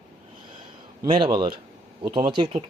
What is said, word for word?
Merhabalar, Otomotiv Tutku